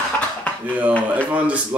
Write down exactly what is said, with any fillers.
You know, everyone just like